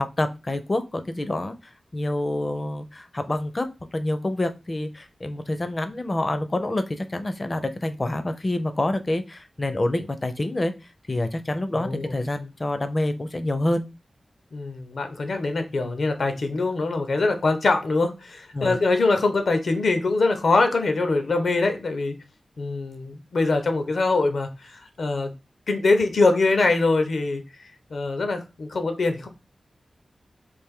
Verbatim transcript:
học tập, cày cuốc, có cái gì đó nhiều học bằng cấp hoặc là nhiều công việc thì, ờ, một thời gian ngắn nếu mà họ có nỗ lực thì chắc chắn là sẽ đạt được cái thành quả. Và khi mà có được cái nền ổn định và tài chính rồi ấy, thì, à, chắc chắn lúc đó thì cái thời Ồ. gian cho đam mê cũng sẽ nhiều hơn. Ừm, bạn có nhắc đến là, kiểu như là, tài chính, đúng không? Nó là một cái rất là quan trọng, đúng không? Ờ, Rồi. nói chung là không có tài chính thì cũng rất là khó có thể theo đuổi được đam mê đấy. Tại vì, ừm, bây giờ trong một cái xã hội mà, ờ, kinh tế thị trường như thế này rồi thì, ờ, rất là không có tiền không